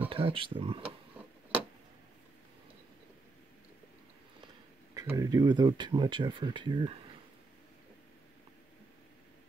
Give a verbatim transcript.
attach them. Try to do without too much effort here.